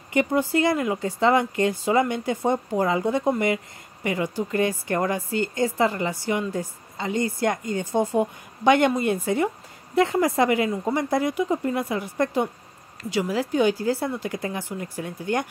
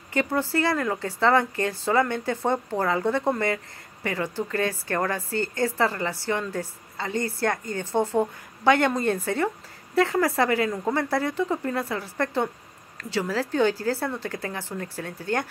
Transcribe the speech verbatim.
que prosigan en lo que estaban, que solamente fue por algo de comer. Pero ¿tú crees que ahora sí esta relación de Alicia y de Fofo vaya muy en serio? Déjame saber en un comentario tú qué opinas al respecto. Yo me despido de ti deseándote que tengas un excelente día